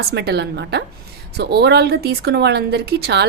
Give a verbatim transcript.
Glass metal అనమాట. So ఓవరాల్గా తీసుకున్న వాళ్ళందరికీ చాలా